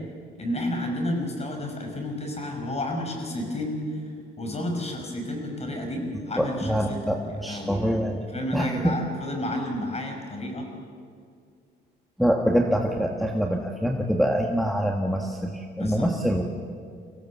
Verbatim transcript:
ان احنا عندنا المستوى ده في ألفين وتسعة وهو عامل شخصيتين وظابط الشخصيتين بالطريقه دي، عامل لا لا الشخصيتين لا مش طبيعي. الفيلم ده يا جدعان فضل معلم معايا بطريقه. لا بجد على فكرة أغلب الأفلام بتبقى قايمة على الممثل بالظبط. الممثل